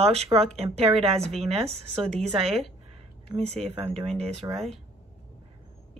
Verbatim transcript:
Larkspur and Paradise Venus. So these are it. Let me see if I'm doing this right.